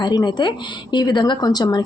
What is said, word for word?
శారీని అయితే ఈ విధంగా కొంచెం మనకి